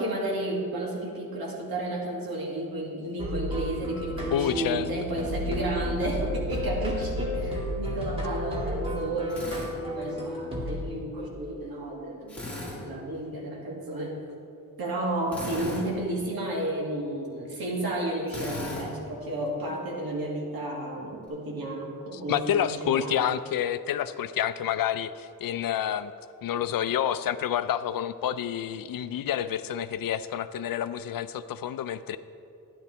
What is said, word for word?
magari quando sei più piccola ascoltare una canzone in lingua, in lingua inglese, quindi oh, inglese, certo. E poi sei più grande e capisci di cosa parla la canzone, sei più costruite, no, della musica, della canzone. Però sì, la musica è bellissima e senza io non riuscirei, è proprio parte della mia vita quotidiana. Ma te l'ascolti anche, te l'ascolti anche magari in, eh, non lo so, io ho sempre guardato con un po' di invidia le persone che riescono a tenere la musica in sottofondo mentre